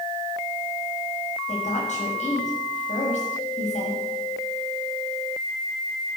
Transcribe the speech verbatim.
They got your eat first, he said.